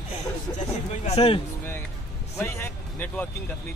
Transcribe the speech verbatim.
Sir वही है networking कर ली।